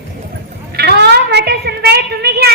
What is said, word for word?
अहो मोठे सुनबाई तुम्ही घ्या